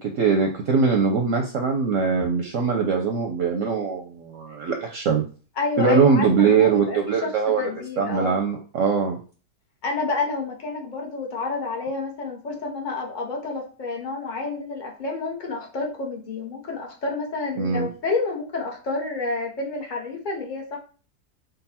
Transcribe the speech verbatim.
كتير كتير من النجوم مثلا آه، مش هم اللي بيعزموا بيعملوا الأكشن. ايوه بيبقى ايوه لهم عارفه، دوبلير، بيبقى في والدوبلير ده هو اللي شخصيات دي بيستعمل اه. عنه اه. انا بقى لو مكانك برضو واتعرض عليا مثلا فرصة ان انا ابقى بطلة في نوع معين من الافلام، ممكن اختار كوميدي، ممكن اختار مثلا لو مم. فيلم، ممكن اختار آه، فيلم الحريفة اللي هي صح